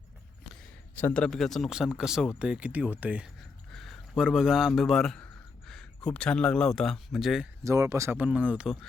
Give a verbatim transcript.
संत्रा पिकाचं नुकसान कसं होते, किती होते. वर बघा आंबेबार खूप छान लागला होता, म्हणजे जवळपास आपण म्हणत होतो